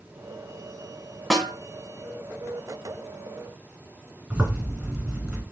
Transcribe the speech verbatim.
(no speech)